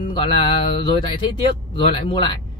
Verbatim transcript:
gọi là rồi lại thấy tiếc rồi lại mua lại.